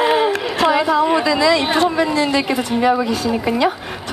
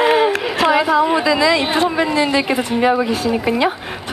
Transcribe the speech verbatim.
저희 다음 무대는 이프 선배님들께서 준비하고 계시니까요.